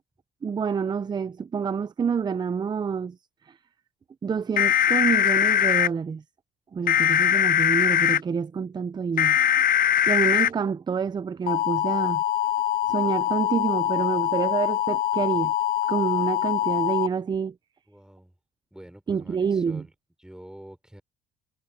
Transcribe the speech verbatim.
Bueno, no sé, supongamos que nos ganamos doscientos millones de dólares. Bueno, pues eso es demasiado dinero, pero ¿qué harías con tanto dinero? Y a mí me encantó eso porque me puse a soñar tantísimo, pero me gustaría saber usted qué haría con una cantidad de dinero así Wow. Bueno, pues increíble. Marisol, yo qué